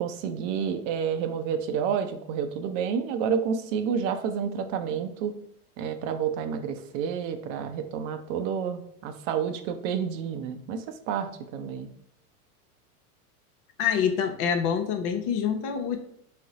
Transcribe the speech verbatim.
consegui é, remover a tireoide, correu tudo bem, agora eu consigo já fazer um tratamento é, para voltar a emagrecer, para retomar toda a saúde que eu perdi, né? Mas faz parte também. Aí tam- é bom também que junta o útil